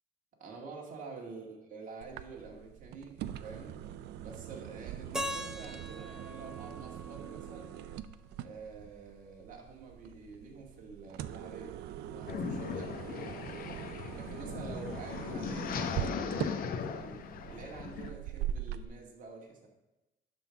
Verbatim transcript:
انا بعرف العب ال- العادي والامريكاني، فاهم؟ بس ال- يعني الديفرنس يعني كده، يعني لو هلعب مع صحابي مثلا، آه لا هما بي ليهم في ال- في العادية، ما يعرفوش يلعبوا الامريكاني. لكن مثلا لو ع- لو هنلعب امريكاني، العيلة عندنا بتحب الماس بقى والحساب.